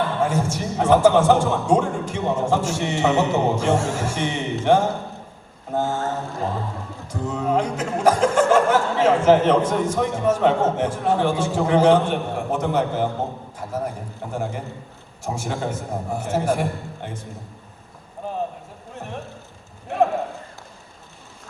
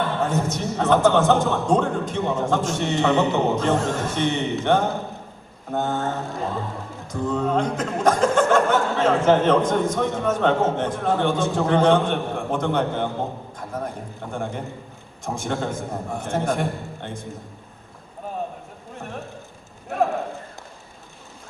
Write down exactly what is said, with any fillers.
아니 진짜. 아, 잠깐만 삼 초만. 노래를 기억 안 하고. 삼 초씩 잘 봤다고. 기억 시작. 하나, 둘. 안돼 못하겠어. 자 여기서 서 있기만 하지 말고 네. 포즈를 하나 무식적으로 해볼까요? 어떤 거 할까요? 뭐 간단하게. 간단하게. 정식 시작하겠어요. 네. 아, 스탠다드. 알겠습니다. 하나, 둘, 셋. 우리는 내려가.